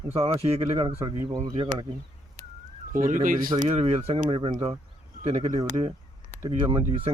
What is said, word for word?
ਸਾਲਾ ਛੇ ਕਿੱਲੇ ਕਣਕ ਸੜ ਗਈ, ਬਹੁਤ ਵਧੀਆ ਕਣਕ ਸੀ। ਹੋਰ ਵੀ ਮੇਰੀ ਸਰੀ ਰਵੇਲ ਸਿੰਘ ਮੇਰੇ ਪਿੰਡ ਦਾ, ਤਿੰਨ ਕਿੱਲੇ ਉਹਦੇ ਤੇ ਜਮਨਜੀਤ ਸਿੰਘ